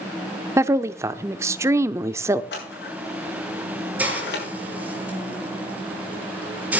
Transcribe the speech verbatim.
Beverly thought him extremely silly.